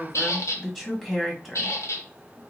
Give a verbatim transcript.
The true character